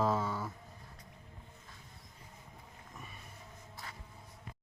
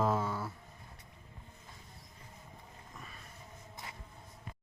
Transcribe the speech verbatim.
Uh,